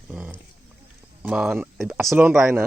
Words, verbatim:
మా అసలు రాయన